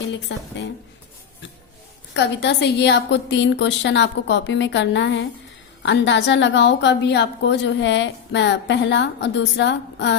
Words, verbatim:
ये लिख सकते हैं। कविता से ये आपको तीन क्वेश्चन आपको कॉपी में करना है। अंदाजा लगाओ का भी आपको जो है पहला और दूसरा